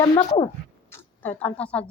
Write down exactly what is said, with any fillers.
ደመቁ በጣም ታሳዝናለች።